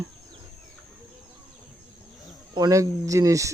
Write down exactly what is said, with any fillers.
অনেক জিনিস